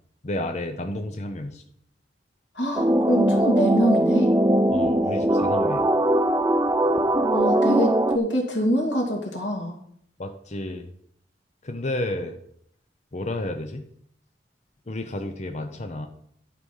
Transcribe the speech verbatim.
내 아래에 남동생 한 명 있어. 그럼 총 네 명이네. 어, 우리 집 사남매. 와, 되게 보기 드문 가족이다. 맞지? 근데 뭐라 해야 되지? 우리 가족이 되게 많잖아.